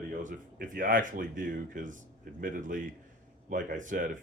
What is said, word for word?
videos if, if you actually do, because admittedly, like I said, if